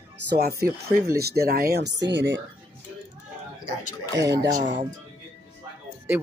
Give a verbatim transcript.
So I feel privileged that I am seeing it. Got you, man. And um,